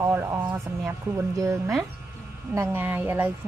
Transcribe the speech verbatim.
ออสำเนียบครูนเยิงนะนางไงอะไร